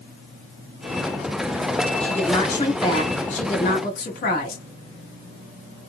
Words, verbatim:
She did not shrink back. She did not look surprised.